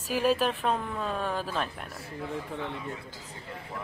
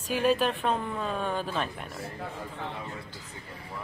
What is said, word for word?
See you later from uh, the nightliner.